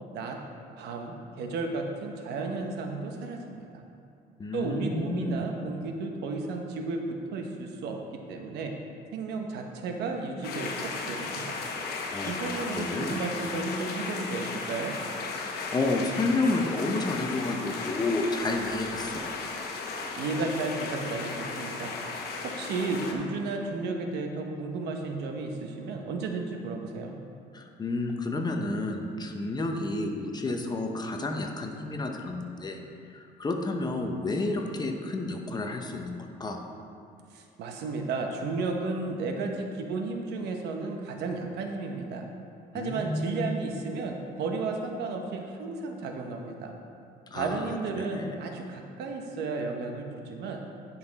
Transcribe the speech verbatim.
낮, 밤, 계절 같은 자연현상도 사라집니다. 또 우리 음. 몸이나 공기도 더 이상 지구에 붙어 있을 수 없기 때문에 생명 자체가 유지될 수 없게 됩니다. 이 설명이 어, 궁금하신 점이 생각이 되실까요? 어, 설명을 너무 잘해 줘가지고 잘 이해했어. 이해가 잘 되셨다면 좋습니다. 혹시 우주나 중력에 대해 더 궁금하신 점이 있으시면 언제든지 물어보세요. 음, 그러면은 중력이 우주에서 가장 약한 힘이라 들었는데, 그렇다면 왜 이렇게 큰 역할을 할 수 있는 걸까? 맞습니다. 중력은 네 가지 기본 힘 중에서는 가장 약한 힘입니다. 하지만 음, 질량이 있으면 거리와 상관없이 항상 작용합니다. 다른 아, 힘들은 그래. 아주 가까이 있어야 영향을 주지만